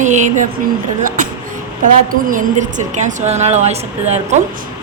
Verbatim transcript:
ஏது அப்படின்றது தான். இப்போ தான் தூங்கி எந்திரிச்சிருக்கேன். ஸோ அதனால் வாய்ஸ் அப்படி தான் இருக்கும்.